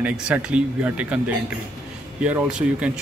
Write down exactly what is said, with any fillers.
and exactly we are taken the entry. Here also you can